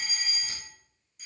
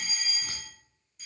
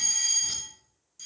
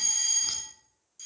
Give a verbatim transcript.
(no speech)